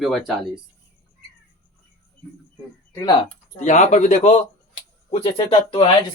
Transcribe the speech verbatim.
होगा चालीस, ठीक ना। तो यहाँ पर भी देखो कुछ ऐसे तत्व है